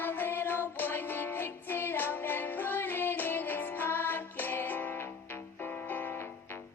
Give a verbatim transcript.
A little boy, he picked it up and put it in his pocket.